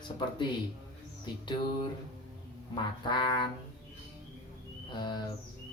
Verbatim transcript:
seperti tidur, makan, eh,